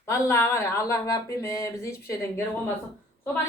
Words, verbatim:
Vallahi var ya Allah Rabbim e, bizi hiçbir şeyden geri olmasın. Sobanın